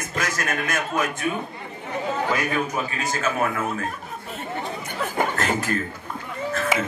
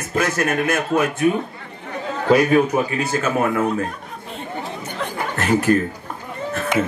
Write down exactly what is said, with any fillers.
pressure inaendelea kuwa juu, kwa hivyo utuwakilishe kama wanaume. Thank you.